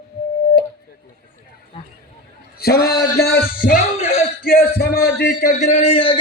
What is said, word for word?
સમાજના સૌ રાજકીય સામાજિક અગ્રણી